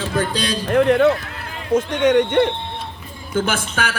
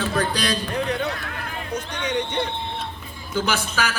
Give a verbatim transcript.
Number ten. Ayaw, Dero. Posting kay Reggie. To basta